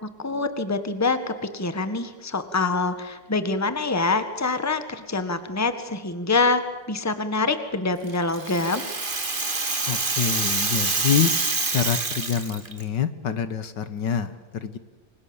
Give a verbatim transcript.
Aku tiba-tiba kepikiran nih soal bagaimana ya cara kerja magnet sehingga bisa menarik benda-benda logam. Oke, jadi cara kerja magnet pada dasarnya terjadi